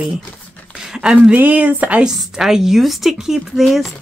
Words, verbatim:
And these, I, I used to keep these,